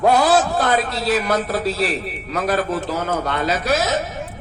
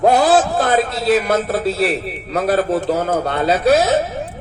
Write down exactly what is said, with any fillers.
बहुत बार की ये मंत्र दिए, मगर वो दोनों बालक